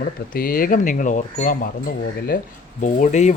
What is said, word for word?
നമ്മൾ പ്രത്യേകം നിങ്ങൾ ഓർക്കുക, മറന്നു പോകല്. ബോഡി